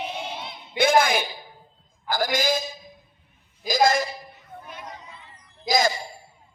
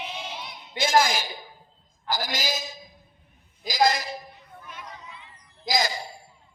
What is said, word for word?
Pen आहे. आता मी हे काय कॅप